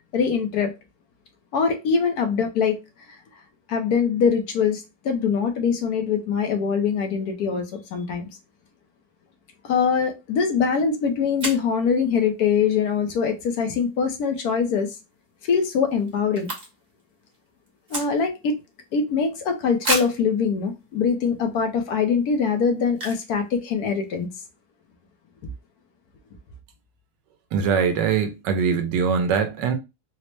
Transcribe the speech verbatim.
reinterrupt, or even abdu- like abandon the rituals that do not resonate with my evolving identity also sometimes. Uh, this balance between the honoring heritage and also exercising personal choices feels so empowering. Uh, like it, it makes a culture of living, no, breathing a part of identity rather than a static inheritance. Right, I agree with you on that. And